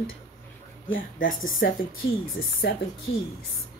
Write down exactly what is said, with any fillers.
Yeah, that's the seven keys. It's seven keys.